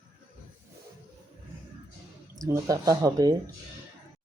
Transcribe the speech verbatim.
কাটা হবে।